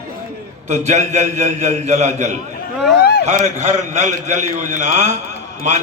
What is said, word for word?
तो जल जल जल जल जला जल, हर घर नल जल योजना